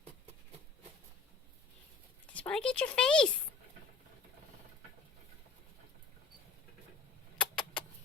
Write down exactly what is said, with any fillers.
Just want to get your face.